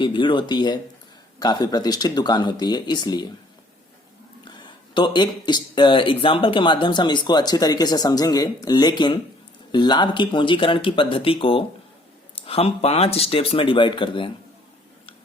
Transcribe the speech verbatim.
भीड़ होती है, काफी प्रतिष्ठित दुकान होती है, इसलिए। तो एक एग्जाम्पल के माध्यम से हम इसको अच्छी तरीके से समझेंगे, लेकिन लाभ की पूंजीकरण की पद्धति को हम पांच स्टेप्स में डिवाइड कर दें।